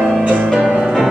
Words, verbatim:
(no speech)